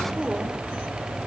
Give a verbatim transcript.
Cool.